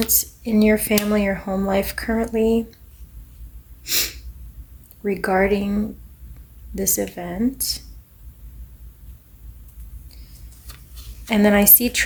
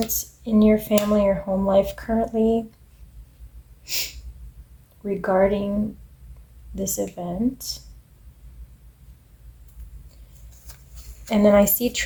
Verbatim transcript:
in your family or home life currently regarding this event. And then I see